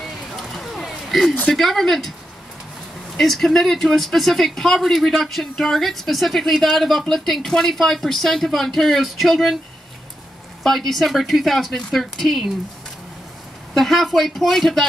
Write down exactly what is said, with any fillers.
The government is committed to a specific poverty reduction target, specifically that of uplifting twenty-five percent of Ontario's children by December two thousand thirteen. The halfway point of that